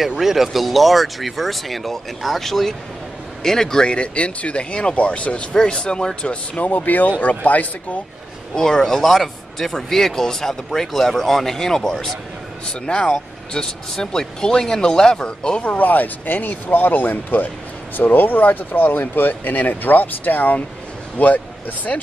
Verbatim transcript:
Get rid of the large reverse handle and actually integrate it into the handlebar. So it's very similar to a snowmobile or a bicycle, or a lot of different vehicles have the brake lever on the handlebars. So now just simply pulling in the lever overrides any throttle input. So it overrides the throttle input, and then it drops down what essentially